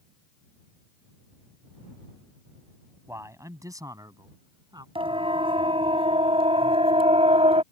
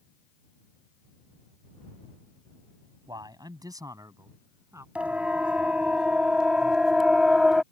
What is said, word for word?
Why, I'm dishonorable. Oh.